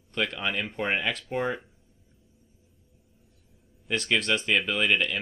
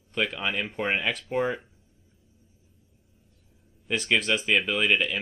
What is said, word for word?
Click on Import and Export. This gives us the ability to import